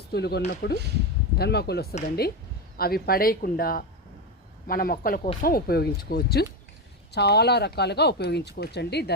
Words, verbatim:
వస్తువులు కొన్నప్పుడు థర్మాకోల్ వస్తుందండి. అవి పడేయకుండా మన మొక్కల కోసం ఉపయోగించుకోవచ్చు. చాలా రకాలుగా ఉపయోగించుకోవచ్చు అండి.